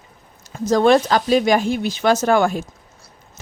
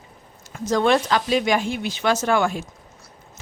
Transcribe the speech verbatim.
जवळच आपले व्याही विश्वासराव आहेत.